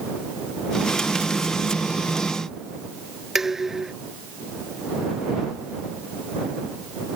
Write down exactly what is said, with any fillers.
(no speech)